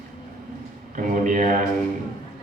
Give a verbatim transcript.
kemudian